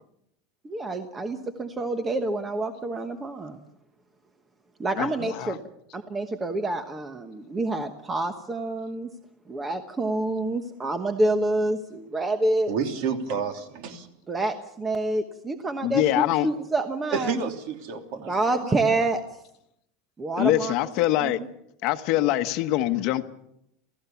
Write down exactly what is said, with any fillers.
Yeah, I, I used to control the gator when I walked around the pond. Like I'm a nature, wow. I'm a nature girl. We got, um, we had possums, raccoons, armadillos, rabbits. We shoot possums. Black snakes. You come out there, yeah, shoot, I don't, shoot something mine. You don't shoot your possum. Bobcats. Water Listen, monsters. I feel like I feel like she gonna jump